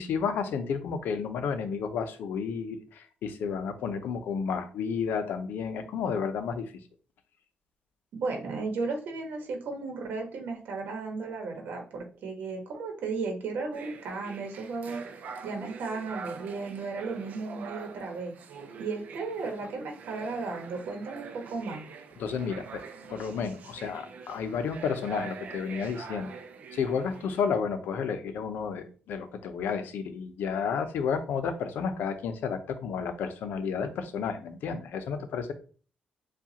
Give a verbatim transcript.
sí vas a sentir como que el número de enemigos va a subir y se van a poner como con más vida también. Es como de verdad más difícil. Bueno, eh, yo lo estoy viendo así como un reto y me está agradando la verdad, porque como te dije, quiero algún cambio, esos juegos ya me estaban aburriendo, era lo mismo una y otra vez. Y este de verdad que me está agradando, cuéntame un poco más. Entonces, mira, pues, por lo menos, o sea, hay varios personajes, lo que te venía diciendo. Si juegas tú sola, bueno, puedes elegir a uno de, de los que te voy a decir. Y ya si juegas con otras personas, cada quien se adapta como a la personalidad del personaje, ¿me entiendes? ¿Eso no te parece?